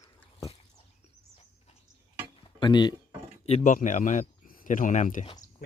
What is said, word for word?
วันนี้อิฐบล็อกเนี่ยเอามาเทห้องน้ำติ